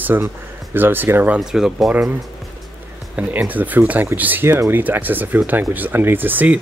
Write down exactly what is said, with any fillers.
piston is obviously going to run through the bottom and into the fuel tank, which is here. We need to access the fuel tank, which is underneath the seat.